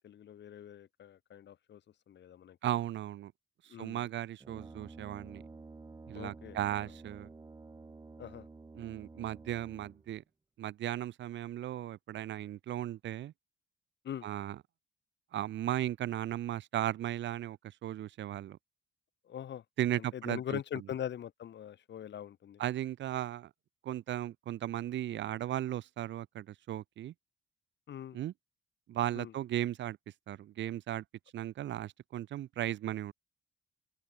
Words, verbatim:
తెలుగులో వేరే వేరే క కైండ్ ఆఫ్ షోస్ వస్తుండే గదా! మనకి. అవునవును. సుమ హ్మ్. గారి షోస్ జూసేవాడిని. ఇలా ఓకే. ఆ! 'క్యాష్' ఆహా! హ్మ్. మధ్య మధ్య మధ్యాహ్నం సమయంలో ఎప్పుడైనా ఇంట్లో ఉంటే హ్మ్. ఆహ్, అమ్మ ఇంకా నానమ్మ 'స్టార్ మైలా' అని ఒక షో జూసేవాళ్ళు. ఓహో! అంటే తినేటప్పుడు దేని అది గురించి జూస్తుండే. ఉంటుందది మొత్తం ఆహ్, షో ఎలా ఉంటుంది? అదింకా కొంత కొంతమంది ఆడవాళ్ళొస్తారు అక్కడ షోకి. హ్మ్. హ్మ్. హ్మ్. వాళ్ళతో గేమ్స్ ఆడిపిస్తారు. గేమ్స్ ఆడిపిచ్చినంక లాస్ట్‌కి కొంచెం ప్రైజ్ మనీ ఉం